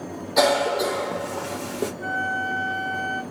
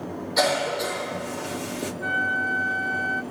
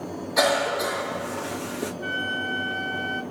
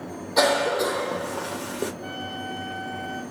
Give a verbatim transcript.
(no speech)